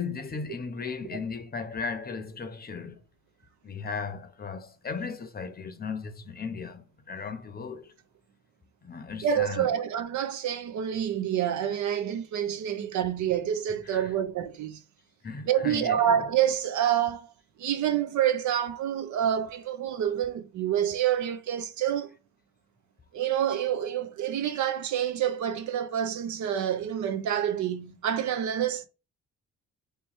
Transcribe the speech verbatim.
This is ingrained in the patriarchal structure we have across every society. It's not just in India, but around the world. Uh, Yeah, it's that's uh, why I'm, I'm not saying only India. I mean, I didn't mention any country. I just said third world countries. Maybe, uh, yeah, yes, uh, even for example, uh, people who live in U S A or U K still, you know, you, you really can't change a particular person's, uh, you know, mentality until and unless